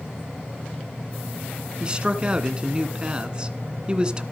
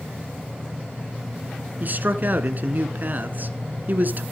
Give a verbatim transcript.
He struck out into new paths. He was